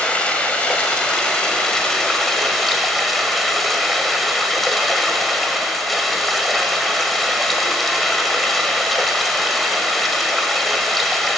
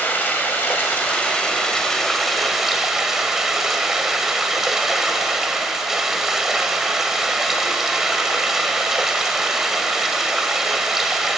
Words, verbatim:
(no speech)